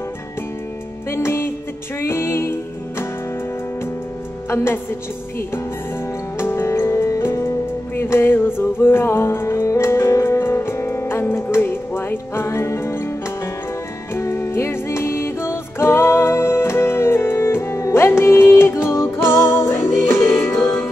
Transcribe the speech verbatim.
beneath the tree, a message of peace prevails over all, and the great white pine hears the eagle's call. When the eagle calls, when the